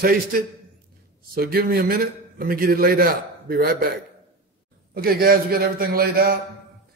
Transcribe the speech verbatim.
taste it. So give me a minute. Let me get it laid out. Be right back. Okay, guys, we got everything laid out.